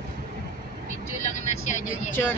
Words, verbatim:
Video lang na siya. Video